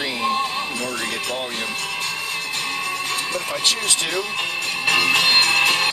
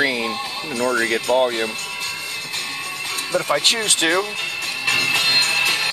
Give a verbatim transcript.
green in order to get volume. But if I choose to,